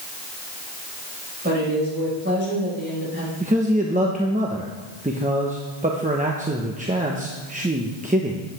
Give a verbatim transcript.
But it is with pleasure that the independent... Because he had loved her mother. Because, but for an accident of chance, she, Kitty,